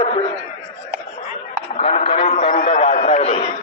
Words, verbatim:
कणकणी पंत वाजरायले